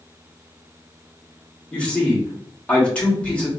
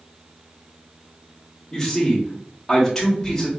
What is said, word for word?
You see, I've two pieces